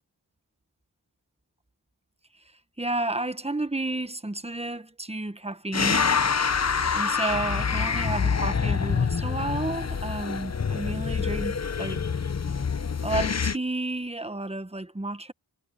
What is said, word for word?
Yeah, I tend to be sensitive to caffeine, and so I can only have a coffee every once in a while. Um, I mainly drink like a lot of tea, a lot of like matcha.